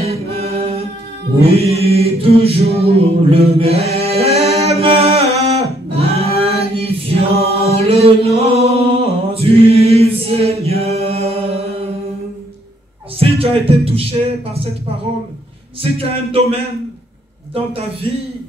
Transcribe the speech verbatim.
oui, toujours le même, magnifiant le nom du Seigneur. Si tu as été touché par cette parole, si tu as un domaine dans ta vie